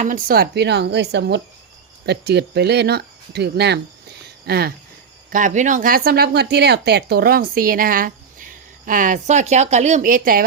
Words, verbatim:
มันสอดพี่น้องเอ้ยสมุดกระจืดไปเลยเนาะถือน้ำอ่าค่ะพี่น้องคะสำหรับงวดที่แล้วแตกตัวร่องซีนะคะอ่าซอเขียวก็ลืมเอะใจ